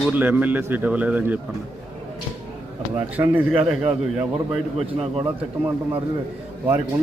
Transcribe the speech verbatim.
ఊర్లో MLA seat ఇవ్వలేదని చెప్పండి. రక్షణ నిధి గారే కాదు, ఎవరు బయటకు వచ్చినా కూడా తిట్టమంటున్నారు. వారికి